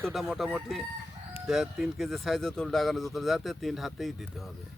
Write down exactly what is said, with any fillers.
মোটামুটি তিন কেজি সাইজে তোল ডাগানো যত যাতে তিন হাতেই দিতে হবে।